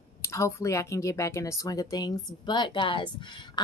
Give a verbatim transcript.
hopefully I can get back in the swing of things. But guys,